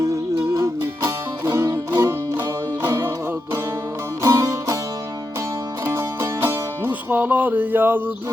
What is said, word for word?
Muskalar yazdı